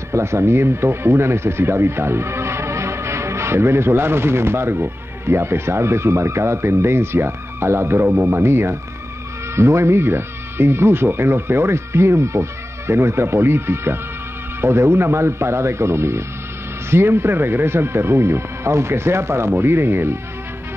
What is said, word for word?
desplazamiento una necesidad vital. El venezolano, sin embargo, y a pesar de su marcada tendencia a la dromomanía, no emigra, incluso en los peores tiempos de nuestra política o de una mal parada economía. Siempre regresa al terruño, aunque sea para morir en él.